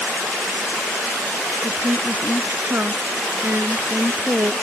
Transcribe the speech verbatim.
Repeat with each puff and then pull